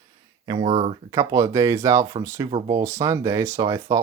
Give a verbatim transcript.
And we're a couple of days out from Super Bowl Sunday, so I thought,